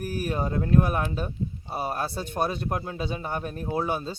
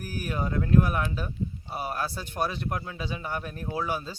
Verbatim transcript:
The uh, revenue land, uh, as such, forest department doesn't have any hold on this.